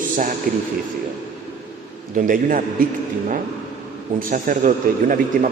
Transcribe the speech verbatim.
sacrificio, donde hay una víctima, un sacerdote y una víctima